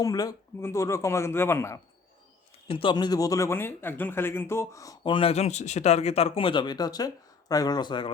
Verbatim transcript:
কমলে কিন্তু ওটা কমা কিন্তু ব্যাপার না। কিন্তু আপনি যদি বোতলে পানি একজন খেলে কিন্তু অন্য একজন সেটা আর কি তার কমে যাবে, এটা হচ্ছে রাইভাল লস হয়ে গেল।